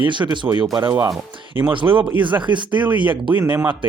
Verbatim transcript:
збільшити свою перевагу. І, можливо б, і захистили, якби не Матео.